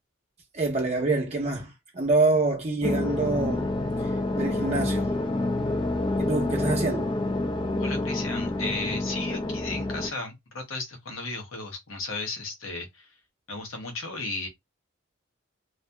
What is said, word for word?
Eh, vale, Gabriel, ¿qué más? Ando aquí llegando del gimnasio. ¿Y tú qué estás haciendo? Hola Cristian, eh, sí, aquí de en casa, un rato este, jugando videojuegos, como sabes, este, me gusta mucho y